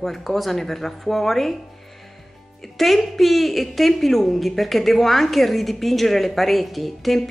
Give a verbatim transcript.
qualcosa ne verrà fuori. Tempi, tempi lunghi, perché devo anche ridipingere le pareti, tempi